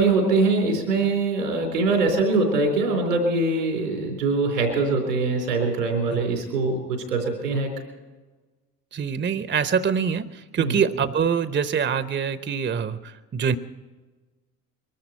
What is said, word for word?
ये होते हैं इसमें अ, कई बार ऐसा भी होता है क्या मतलब ये जो हैकर्स होते हैं साइबर क्राइम वाले इसको कुछ कर सकते हैं हैक? जी, नहीं ऐसा तो नहीं है क्योंकि हुँ, अब जैसे आ गया है कि अ, जो